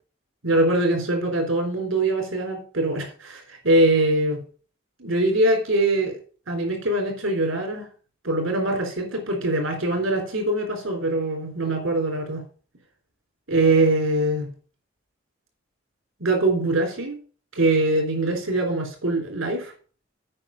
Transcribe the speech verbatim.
Yo recuerdo que en su época todo el mundo odiaba ese canal, pero bueno. Eh, yo diría que animes que me han hecho llorar, por lo menos más recientes, porque además que cuando era chico me pasó, pero no me acuerdo la verdad. Eh, Gakkou Gurashi, que en inglés sería como School Life.